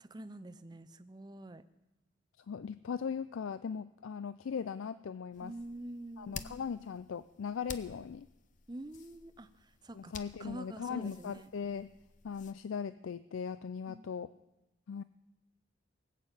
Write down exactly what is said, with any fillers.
桜なんですね。すごい。そう、立派というか、でも、あの、綺麗だなって思いうます。あの、ーん。川にちゃんと流れるようにうーん。あ、そっか。咲いてるので、川がそう川に向かっですね。て、あの、しだれていて、あと庭と、はい、